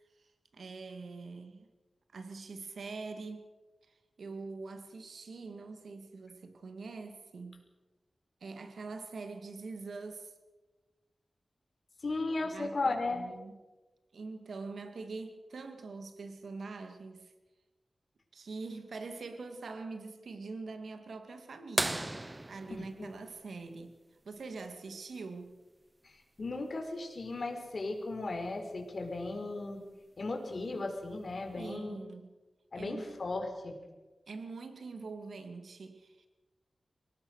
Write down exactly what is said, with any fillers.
é, assistir série. Eu assisti, não sei se você conhece, é aquela série This Is Us. Sim, eu sei qual é. Então, eu me apeguei tanto aos personagens que parecia que eu estava me despedindo da minha própria família ali naquela série. Você já assistiu? Nunca assisti, mas sei como é, sei que é bem emotivo, assim, né? Bem, Sim, é é, bem mu- forte. é muito envolvente.